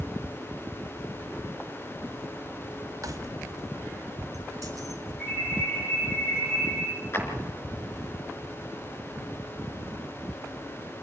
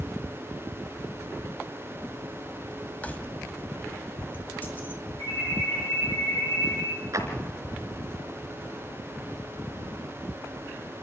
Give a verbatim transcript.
(no speech)